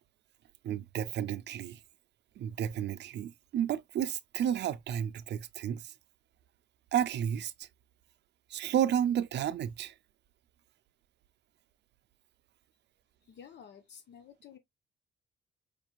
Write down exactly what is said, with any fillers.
Definitely, definitely. But we still have time to fix things. At least, slow down the damage. Yeah, it's never too